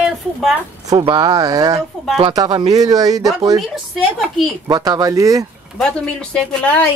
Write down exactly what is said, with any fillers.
É fubá. Fubá, é. Fubá. Plantava milho aí depois... Bota o milho seco aqui. Botava ali. Bota o milho seco lá e...